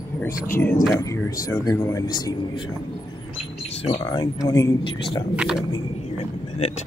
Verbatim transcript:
There's kids out here, so they're going to see me film. So I'm going to stop filming here in a minute.